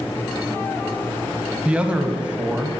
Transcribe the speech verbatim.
The other four